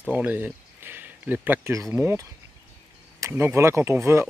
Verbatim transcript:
dans les, les plaques que je vous montre. Donc voilà, quand on veut